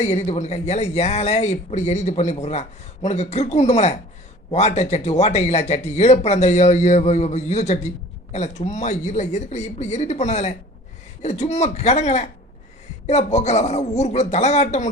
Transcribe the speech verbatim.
Edit பண்ணுங்க. ஏழை ஏழை இப்படி எடிட் பண்ணி போடுறான். உனக்கு கிறுக்குண்டு மலை வாட்டை சட்டி ஓட்டை இலா சட்டி இழப்பில் அந்த இது சட்டி இல்லை சும்மா இல்லை எதுக்குல இப்படி எடிட் பண்ணதில்லை இல்லை சும்மா கடங்கலை இல்லை போக்கலை வர ஊருக்குள்ளே தலை காட்ட